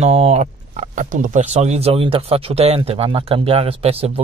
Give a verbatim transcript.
No, appunto personalizzano l'interfaccia utente, vanno a cambiare spesso e volentieri